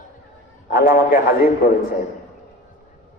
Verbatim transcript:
আল্লাহ আমাকে হাজির করেছেন।